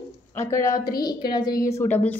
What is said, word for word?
అక్కడ త్రీ, ఇక్కడ three suitable